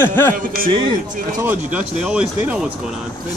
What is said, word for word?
See, I told you, Dutch. They always they know what's going on. They